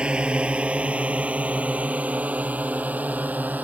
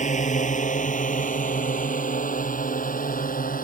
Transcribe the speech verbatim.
(no speech)